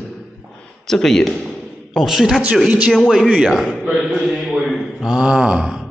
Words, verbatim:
这个也，哦，所以它只有一间卫浴呀、啊。对，就一间卫浴。啊。